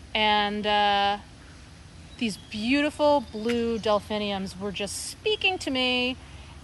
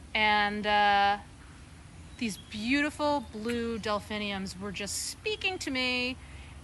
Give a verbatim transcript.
And uh, these beautiful blue delphiniums were just speaking to me.